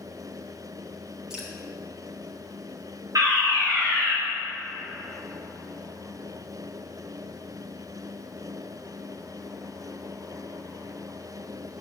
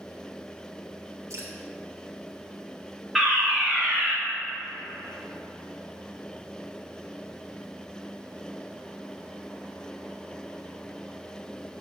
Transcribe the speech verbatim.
(no speech)